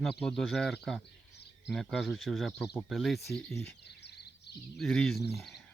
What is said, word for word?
плодожерка, не кажучи вже про попелиці і, і різні.